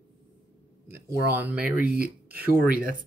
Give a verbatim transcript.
We're on Marie Curie. That's